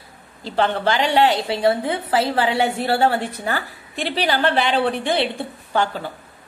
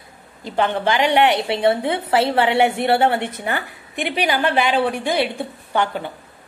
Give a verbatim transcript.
இப்போ அங்கே வரலை, இப்போ இங்கே வந்து ஃபைவ் வரலை, ஜீரோ தான் வந்துச்சுன்னா திருப்பி நம்ம வேற ஒரு இது எடுத்து பார்க்கணும்.